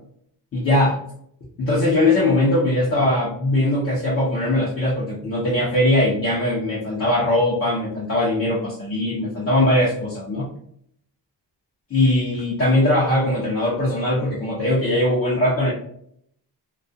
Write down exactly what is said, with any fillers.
Y ya. Entonces yo en ese momento pues ya estaba viendo qué hacía para ponerme las pilas porque pues, no tenía feria y ya me, me faltaba ropa, me faltaba dinero para salir, me faltaban varias cosas, ¿no? Y también trabajaba como entrenador personal porque como te digo que ya llevo buen rato en el